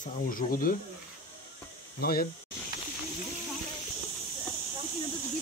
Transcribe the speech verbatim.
Au jour deux, non Yann.